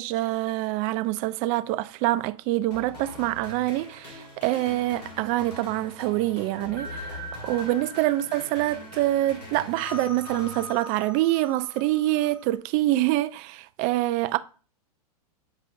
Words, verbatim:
آه، على مسلسلات وأفلام أكيد، ومرات باسمع أغاني، آآ أغاني طبعًا ثورية يعني. وبالنسبة للمسلسلات آه، لأ باحضر مثلًا مسلسلات عربية، مصرية، تركية، آآ